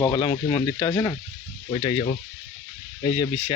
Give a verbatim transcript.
বগলামুখী মন্দিরটা আছে না, ওইটাই যাবো। এই যে বিশ্ব